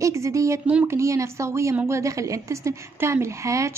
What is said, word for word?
الايجز ديت ممكن هي نفسها وهي موجوده داخل الانتستين تعمل هاتش